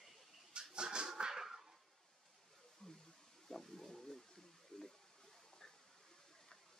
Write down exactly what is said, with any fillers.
Chậm